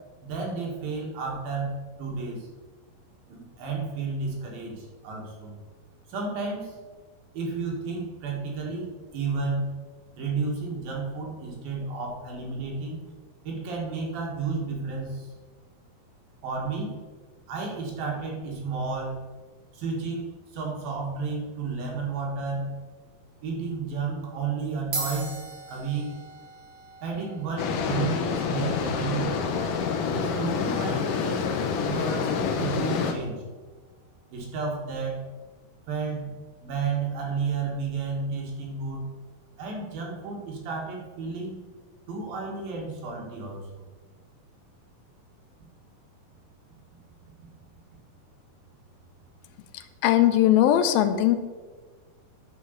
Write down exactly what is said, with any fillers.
then they fail after two days and feel discouraged also. Sometimes, if you think practically, even reducing junk food instead of eliminating it can make a huge difference. For me, I started small, switching some soft drink to lemon water, eating junk only a twice a week, adding one healthy snack a day. Slowly my taste towards food changed. Stuff that felt bad earlier began tasting good, and junk food started feeling too oily and salty also. And you know something